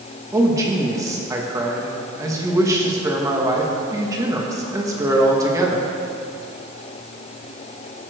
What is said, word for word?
"Oh, genius," I cried, "as you wish to spare my life, be generous, and spare it altogether."